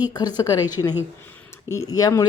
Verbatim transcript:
खर्च करायची नाही. यामुळे